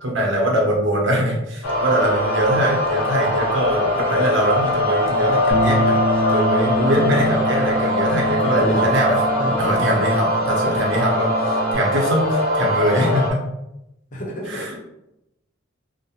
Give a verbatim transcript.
Câu này là bắt đầu buồn buồn rồi. Bắt đầu là mình nhớ là nhớ thầy nhớ cô, lúc đấy là lâu lắm rồi tôi mới nhớ lại cảm giác này. Tôi mới biết cái cảm giác này, cảm nhớ thầy nhớ cô là như thế nào. Rồi thèm đi học, thật sự thèm đi học luôn, thèm tiếp xúc, thèm người.